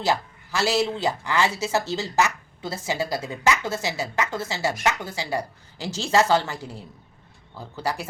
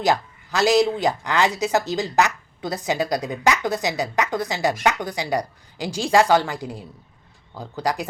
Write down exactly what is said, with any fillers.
Hallelujah. As it is up evil, back to the sender कर देंगे, back to the sender, back to the sender, back to the sender in Jesus almighty name. और खुदा के